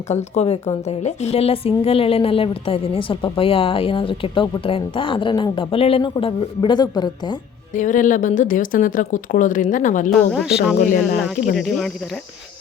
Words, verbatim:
ಕಲ್ತ್ಕೋಬೇಕು ಅಂತ ಹೇಳಿ ಇಲ್ಲೆಲ್ಲ ಸಿಂಗಲ್ ಎಳೆನೆಲ್ಲ ಬಿಡ್ತಾ ಇದ್ದೀನಿ. ಸ್ವಲ್ಪ ಭಯ ಏನಾದರೂ ಕೆಟ್ಟೋಗ್ಬಿಟ್ರೆ ಅಂತ. ಆದರೆ ನಂಗೆ ಡಬಲ್ ಎಳೆನೂ ಕೂಡ ಬಿಡೋದಕ್ಕೆ ಬರುತ್ತೆ. ದೇವರೆಲ್ಲ ಬಂದು ದೇವಸ್ಥಾನ ಹತ್ರ ಕೂತ್ಕೊಳ್ಳೋದ್ರಿಂದ ನಾವು ಅಲ್ಲೂ ಹೋಗ್ಬಿಟ್ಟು ರಂಗೋಲಿ ಎಲ್ಲ ಹಾಕಿ ರೆಡಿ ಮಾಡಿದ್ದಾರೆ.